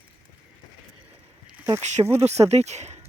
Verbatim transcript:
Так що буду садити